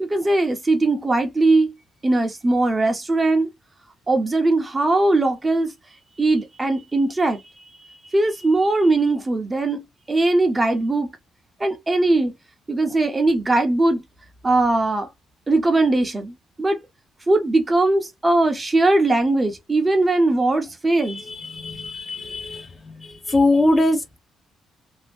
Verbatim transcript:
You can say sitting quietly in a small restaurant, observing how locals eat and interact feels more meaningful than any guidebook and any, you can say, any guidebook uh, recommendation. But food becomes a shared language even when words fails. Food is